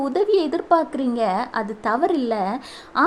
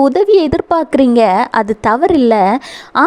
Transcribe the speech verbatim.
உதவியை எதிர்பார்க்குறீங்க, அது தவறில்லை.